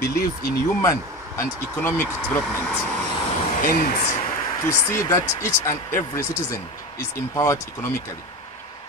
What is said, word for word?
believe in human and economic development, and to see that each and every citizen is empowered economically.